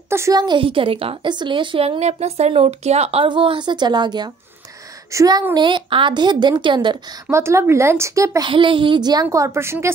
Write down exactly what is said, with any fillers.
तो शुयांग यही करेगा। इसलिए शुयांग ने अपना सर नोट किया और वो वहाँ से चला गया। शुयांग ने आधे दिन के अंदर मतलब लंच के पहले ही जियांग कॉर्पोरेशन के